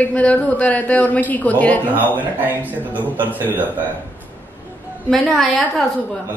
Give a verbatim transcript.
पेट में दर्द होता रहता है और मैं ठीक होती रहती हूँ। नहाओगे ना टाइम से तो देखो तब से हो जाता है। मैंने आया था सुबह।